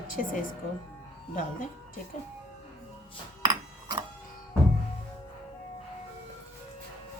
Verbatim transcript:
अच्छे से इसको डाल दें, ठीक है।